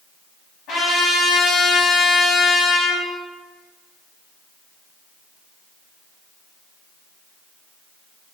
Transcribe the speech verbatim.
(no speech)